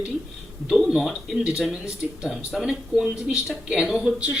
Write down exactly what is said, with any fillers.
দো not in deterministic terms. তার মানে কোন জিনিসটা কেন হচ্ছে